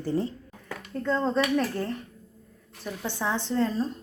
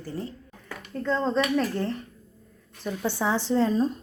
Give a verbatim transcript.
ಇದ್ದೀನಿ. ಈಗ ಒಗ್ಗರಣೆಗೆ ಸ್ವಲ್ಪ ಸಾಸಿವೆಯನ್ನು